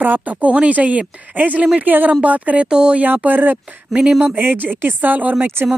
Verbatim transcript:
प्राप्त आपको होनी चाहिए। एज लिमिट की अगर हम बात करें तो यहाँ पर मिनिमम एज इक्कीस साल और मैक्सिमम